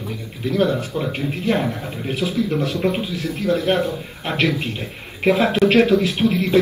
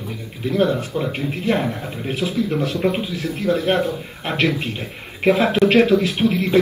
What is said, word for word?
Veniva dalla scuola gentiliana attraverso spirito, ma soprattutto si sentiva legato a Gentile, che ha fatto oggetto di studi ripetutivi